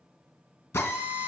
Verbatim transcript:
(no speech)